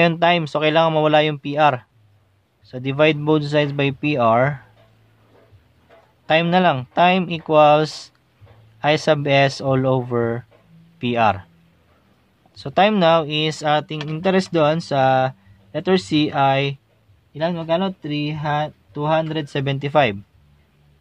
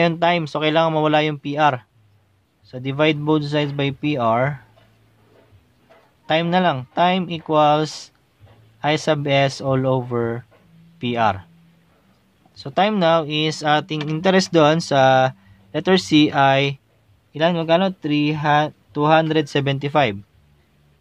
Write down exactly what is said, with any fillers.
Yung time, so kailangan mawala yung P R. So divide both sides by P R. Time na lang. Time equals I sub S all over P R. So time now is ating interest doon sa letter C ay ilan magkano? two hundred seventy-five.